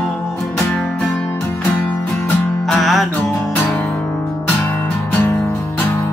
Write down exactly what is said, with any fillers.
I know